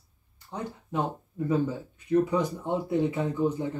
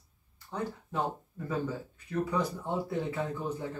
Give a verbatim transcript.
Right? Now, remember, if you're a person out there that kind of goes like,